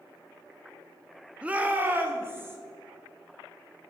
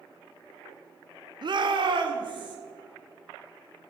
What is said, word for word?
Loose!